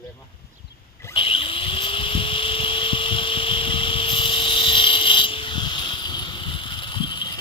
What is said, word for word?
(no speech)